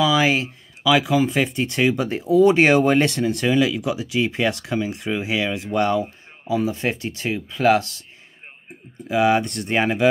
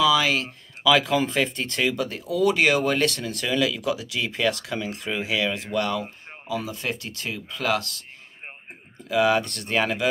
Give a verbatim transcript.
my Icon fifty-two, but the audio we're listening to, and look, you've got the G P S coming through here as well on the fifty-two plus. Uh, this is the anniversary.